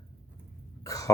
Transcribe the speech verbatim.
car